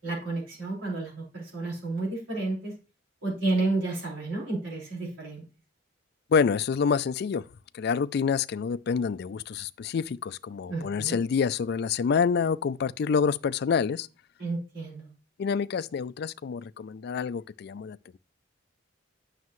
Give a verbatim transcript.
la conexión cuando las dos personas son muy diferentes o tienen, ya sabes, ¿no? Intereses diferentes. Bueno, eso es lo más sencillo, crear rutinas que no dependan de gustos específicos, como ponerse Ujú, al día sobre la semana o compartir logros personales. entiendo. Dinámicas neutras como recomendar algo que te llamó la atención